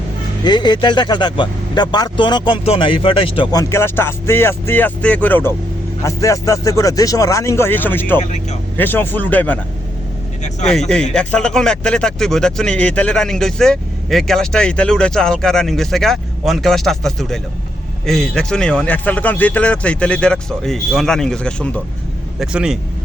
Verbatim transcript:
এই এই তেলটা খেয়াল রাখবা, এটা বাড়তো না কমতো না, এই ফেটা স্টপ অন ক্লাসটা আস্তে আস্তে আস্তে করে উঠাও, আস্তে আস্তে আস্তে করে যে সময় রানিং হয় সেই সময় স্টপ, সেই সময় ফুল উঠাইবে না। এই এই এক সালটা কলম এক তালে থাকতে হইব, দেখছো নি এই তালে রানিং হয়েছে, এই ক্লাসটা এই তালে উঠাইছে, হালকা রানিং হয়েছে গা, অন ক্লাসটা আস্তে আস্তে উঠাইলো। এই দেখছো নি অন এক সালটা কলম যে তালে রাখছো এই তালে দিয়ে রাখছো, এই অন রানিং হয়েছে সুন্দর, দেখছো নি।